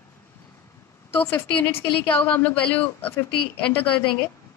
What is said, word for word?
तो fifty units के लिए क्या होगा, हम लोग वैल्यू फिफ्टी एंटर कर देंगे